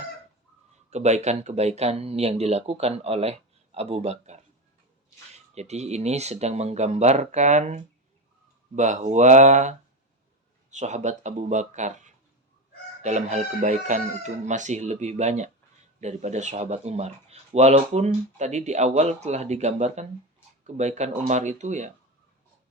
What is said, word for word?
kebaikan-kebaikan yang dilakukan oleh Abu Bakar. Jadi ini sedang menggambarkan bahwa sahabat Abu Bakar dalam hal kebaikan itu masih lebih banyak daripada sahabat Umar. Walaupun tadi di awal telah digambarkan kebaikan Umar itu ya